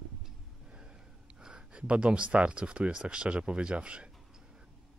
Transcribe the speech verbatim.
Chyba dom starców tu jest, tak szczerze powiedziawszy.